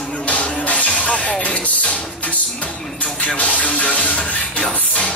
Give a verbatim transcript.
โอ้โห